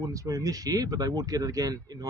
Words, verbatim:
wouldn't swim this year, but they would get it again in